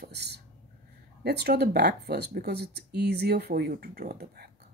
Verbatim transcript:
first. Let's draw the back first because it's easier for you to draw the back.